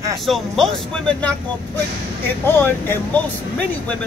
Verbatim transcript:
So most women not going to put it on, and most, many women